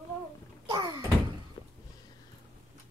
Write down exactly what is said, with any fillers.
(no speech)